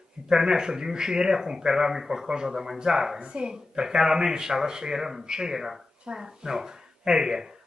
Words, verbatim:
mi permesso di uscire a comperarmi qualcosa da mangiare, no? Sì. Perché alla mensa la sera non c'era. Certo. No. E via.